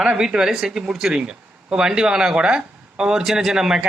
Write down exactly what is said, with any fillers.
ஆனால் வீட்டு வேலையை செஞ்சு முடிச்சிருவீங்க. இப்போ வண்டி வாங்கினா கூட ஒரு சின்ன சின்ன மெக்கா